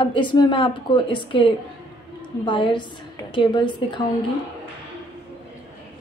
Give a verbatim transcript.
अब इसमें मैं आपको इसके वायर्स केबल्स दिखाऊंगी।